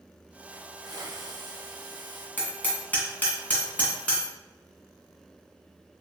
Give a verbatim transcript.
(no speech)